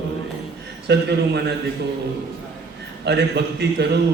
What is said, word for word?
सदगुरु महाराज देखो, अरे भक्ति करो